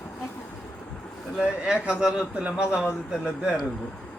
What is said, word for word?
তাহলে এক হাজার তাহলে মাঝামাঝি তাহলে দেড় হইব।